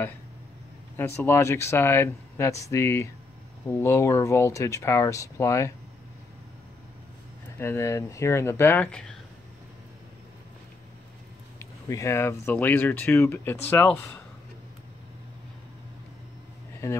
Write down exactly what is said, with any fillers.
That's the logic side. That's the lower voltage power supply. And then here in the back we have the laser tube itself. And then